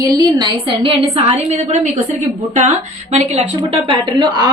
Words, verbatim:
Really nice అండి. And sorry మీద కూడా మీకు వచ్చరికి బుట్ట మనకి లక్ష బుట్ట ప్యాటర్న్ లో